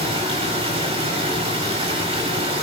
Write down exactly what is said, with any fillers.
(no speech)